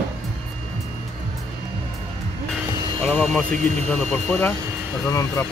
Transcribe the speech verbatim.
Ahora vamos a seguir limpiando por fuera, pasando un trapo.